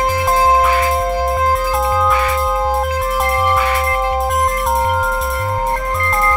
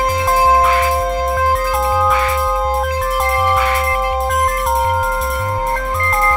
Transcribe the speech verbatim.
(no speech)